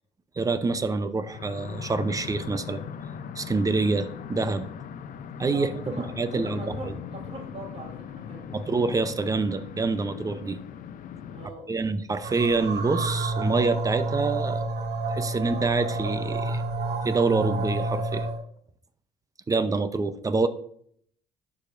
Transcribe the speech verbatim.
ايه رايك مثلا نروح آه، شرم الشيخ مثلا، اسكندريه، دهب، اي اه حته من مطروح. الحاجات اللي على البحر دي. مطروح مطروح برضه على فكرة حلو. مطروح يا اسطى جامده جامده مطروح دي. اه. حرفيا حرفيا بص الميه بتاعتها تحس ان انت قاعد في في دوله اوروبيه حرفيا. جامده مطروح. طب أقول-